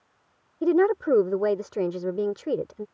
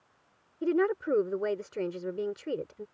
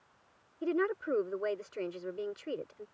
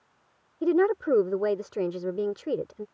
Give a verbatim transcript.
He did not approve the way the strangers were being treated, and